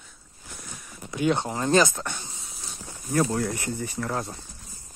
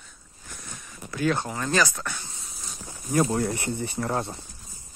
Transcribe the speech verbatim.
Приехал на место. Не был я еще здесь ни разу.